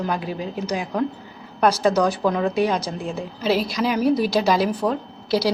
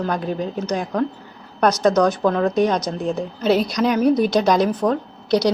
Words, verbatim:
মাগরিবের, কিন্তু এখন পাঁচটা দশ পনেরোতেই আজান দিয়ে দেয়। আর এখানে আমি দুইটা ডালিম ফল কেটে